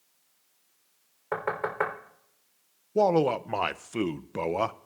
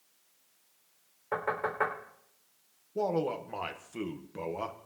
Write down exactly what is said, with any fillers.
Swallow up my food, boa.